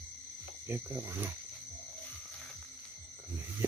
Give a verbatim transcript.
Biết các bạn ơi.